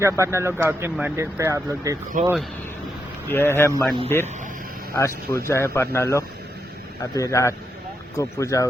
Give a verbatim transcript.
यहाँ पर लोग गाँव के मंदिर पे आप लोग देखो, ये है मंदिर। आज पूजा है पर लोग, अभी रात को पूजा